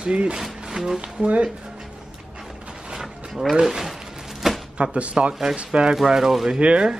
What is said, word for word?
seat real quick. Alright. Got the StockX bag right over here.